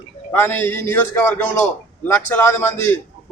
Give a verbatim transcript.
కానీ ఈ నియోజకవర్గంలో లక్షలాది మంది